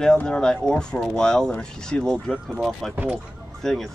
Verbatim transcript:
Down there and I ore for a while, and if you see a little drip come off my whole thing, it's